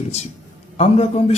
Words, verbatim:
পেরেছি। আমরা কম